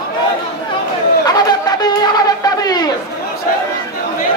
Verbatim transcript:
আমাদের দাবি আমাদের দাবি